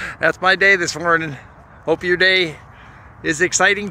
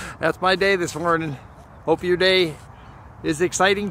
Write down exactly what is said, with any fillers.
That's my day this morning. Hope your day is exciting.